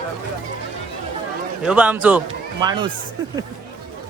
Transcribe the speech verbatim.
हे बा आमचो माणूस